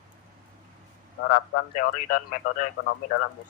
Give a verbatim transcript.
Menerapkan teori dan metode ekonomi dalam bisnis.